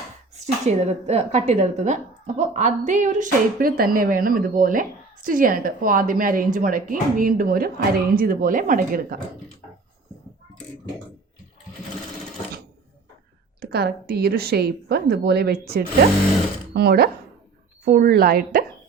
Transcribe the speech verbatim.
Stitch ചെയ്തെടുത്ത് cut ചെയ്തെടുത്തത്. അപ്പോൾ അതേ ഒരു ഷേപ്പിൽ തന്നെ വേണം ഇതുപോലെ സ്റ്റിച്ച് ചെയ്യാനായിട്ട്. അപ്പോൾ ആദ്യമേ അരയിഞ്ച് മടക്കി വീണ്ടും ഒരു അരയിഞ്ച് ഇതുപോലെ മടക്കിയെടുക്കാം. കറക്റ്റ് ഈ ഒരു ഷേപ്പ് ഇതുപോലെ വെച്ചിട്ട് അങ്ങോട്ട് ഫുള്ളായിട്ട്